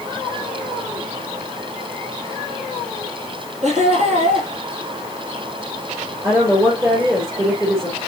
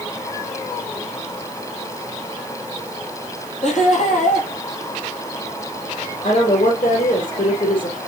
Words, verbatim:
I don't know what that is, but if it is a